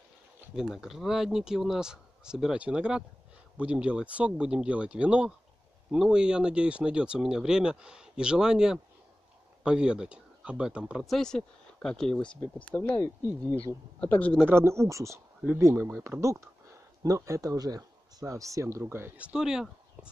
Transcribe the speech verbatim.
виноградники у нас. Собирать виноград. Будем делать сок, будем делать вино. Ну и я надеюсь, найдется у меня время и желание поведать об этом процессе, как я его себе представляю и вижу. А также виноградный уксус. Любимый мой продукт. Но это уже совсем другая история.